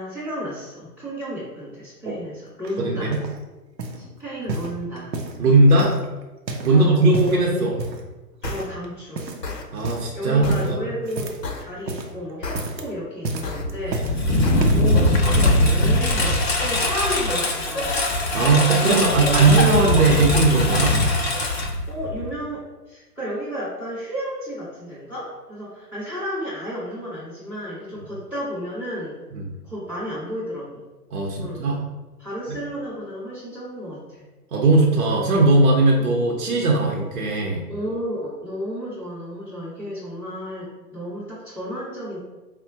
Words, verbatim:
생각났어. 풍경 예쁜데 스페인에서 론다. 어딘데? 스페인 론다. 론다? 론다도 풍경 보긴 했어. 저 강추. 아 진짜? 여기가 노엘도 다리 있고 뭐 협곡 이렇게 있는 건데 아 그래서 안, 안 유명한데 예쁜 거야? 어 유명. 그러니까 여기가 약간 휴양지 같은 데인가? 그래서 아니 사람이 아예 없는 건 아니지만 이렇게 좀 걷다 보면은 음. 거 많이 안 보이더라고. 아 진짜? 응. 바르셀로나보다는 훨씬 적은 것 같아. 아 너무 좋다. 사람 너무 많으면 또 치이잖아 이렇게. 오 너무 좋아 너무 좋아. 이게 정말 너무 딱 전환적인